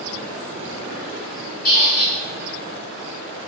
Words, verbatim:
(no speech)